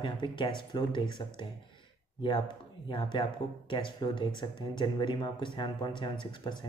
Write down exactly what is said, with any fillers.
यहाँ पे cash flow देख सकते हैं। ये आप यहाँ पे आपको कैश फ्लो देख सकते हैं। जनवरी में आपको seven point seven six percent